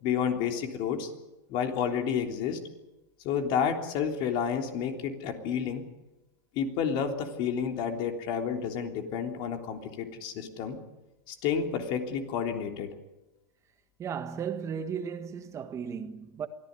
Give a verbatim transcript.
beyond basic roads while already exist. So that self-reliance make it appealing. People love the feeling that their travel doesn't depend on a complicated system staying perfectly coordinated. Yeah, self resilience is appealing, but